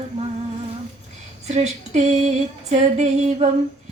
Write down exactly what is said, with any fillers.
സൃഷ്ടിച്ച ദൈവം